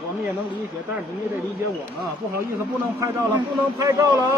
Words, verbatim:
我们也能理解，但是你得理解我们啊！不好意思，不能拍照了，不能拍照了啊！